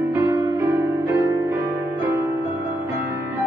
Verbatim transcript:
(no speech)